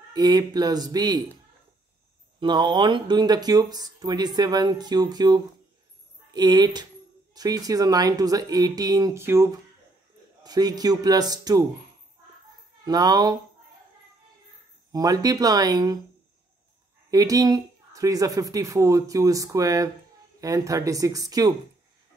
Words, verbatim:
a plus b. Now on doing the cubes, twenty-seven cube cube, eight, three threes are nine, twos are eighteen cube, three cube plus two. Now multiplying eighteen threes are fifty-four cube square and thirty-six cube.